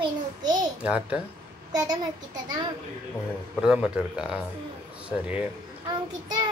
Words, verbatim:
எனக்கு யார்ட்ட பிரதமர் கிட்ட தான். ஓ பிரதமர் இருக்கா? சரி. அவங்க கிட்ட